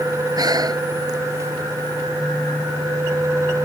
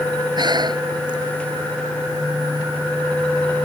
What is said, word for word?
(no speech)